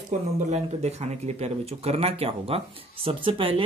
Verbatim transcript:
को number line पे दिखाने के लिए प्यारे बच्चों करना क्या होगा, सबसे पहले